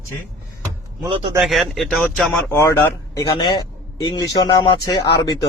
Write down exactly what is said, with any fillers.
মূলত দেখেন এটা হচ্ছে আমার অর্ডার, এখানে ইংলিশও নাম আছে, আরবিতে